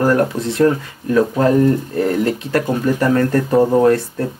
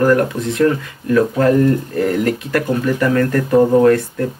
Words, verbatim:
de la posición, lo cual eh, le quita completamente todo este